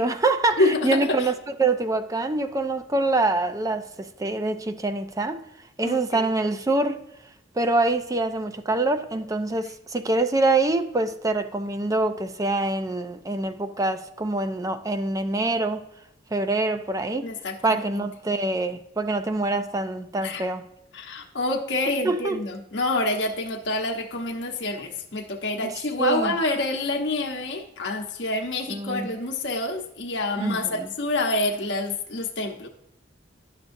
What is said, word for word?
Yo no conozco Teotihuacán, yo conozco la, las este, de Chichen Itza. Esos están en Ok. el sur, pero ahí sí hace mucho calor. Entonces, si quieres ir ahí, pues te recomiendo que sea en, en épocas como en, no- en enero, febrero, por ahí, para que no Exactamente. te, para que no te mueras tan, tan feo. Ok, entiendo. No, ahora ya tengo todas las recomendaciones. Me toca ir a Chihuahua a Sí. ver el- la nieve, a Ciudad de México a ver los Mm, museos y a más al ujú. sur a ver las, los templos.